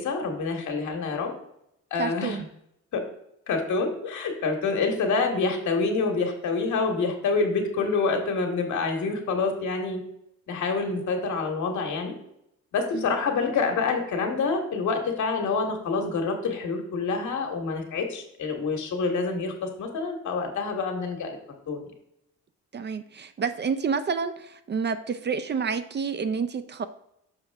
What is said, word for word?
ربنا يخلّيها لنا يا رب. آآ كرتون. كرتون، كرتون إلسا ده بيحتويني وبيحتويها وبيحتوي البيت كلّه وقت ما بنبقى عايزين خلاص يعني نحاول نسيطر على الوضع يعني. بس بصراحة بالجأ بقى للكلام ده في الوقت فعلًا اللي هو أنا خلاص جرّبت الحلول كلّها وما نفعتش آآ والشغل لازم يخلص مثلًا، فوقتها بقى بنلجأ للكرتون يعني. تمام. بس أنتِ مثلًا ما بتفرقش معاكِ إن أنتِ تخ